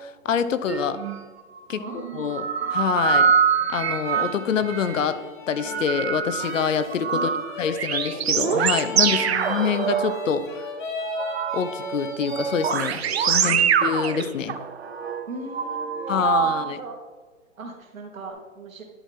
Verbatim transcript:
あれとかが結構、はい、あの、お得な部分があったりして、私がやってることに対してなんですけど、はい。なんでその辺がちょっと大きくっていうか、そうですね。その辺の理由ですね。うーん。はーい。あ、なんか面白い。